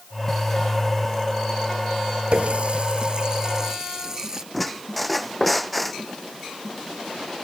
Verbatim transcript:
(no speech)